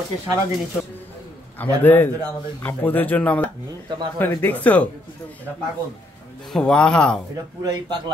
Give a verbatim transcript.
সারা দিনই আমাদের আপুদের জন্য আমরা দেখছো এটা পাগল, ওয়াও এটা পুরাই পাগলা।